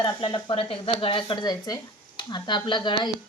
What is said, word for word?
तर आपल्याला परत एकदा गळ्याकडे जायचं आहे. आता आपला गळा